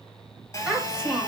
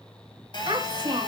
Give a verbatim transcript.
Upset.